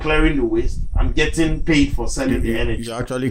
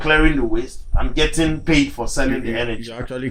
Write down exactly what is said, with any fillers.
clearing the waste. I'm getting paid for selling the energy. You're actually